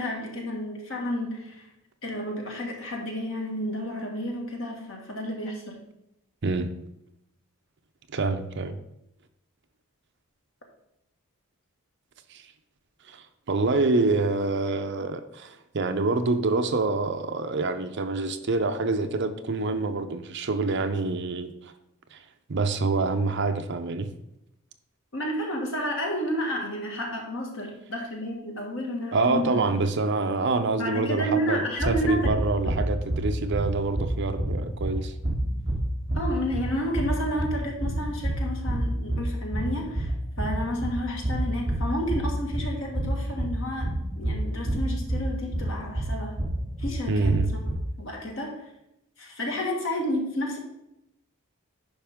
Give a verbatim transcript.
قبل كده إن فعلًا لمّا بيبقى حاجة حد جاي يعني من دولة عربية وكده ف فده اللي بيحصل. إمم. فاهمِك أيوه. والله آه، يعني برضو الدراسة يعني كماجستير أو حاجة زي كده بتكون مهمة برضو مش الشغل يعني، بس هو أهم حاجة فاهماني. ما أنا فاهمة، بس على الأقل إن أنا يعني أحقق مصدر دخل ليّا من الأول وإن أنا اه أكون طبعا، بس انا اه انا قصدي بعد برضه لو كده إن أنا حابة أحاول إن تسافري أنا بره ولا حاجة تدرسي، ده ده برضه خيار كويس. آه، من يعني أنا ممكن مثلًا لو أنا تارجت مثلًا شركة مثلًا نقول في ألمانيا، فأنا مثلًا هاروح أشتغل هناك، فممكن أصلًا في شركات بتوفّر إن هو يعني دراسة الماجستير دي بتبقى على حسابها، في شركات مثلًا امم. بتبقى كده، فدي حاجة تساعدني في نفس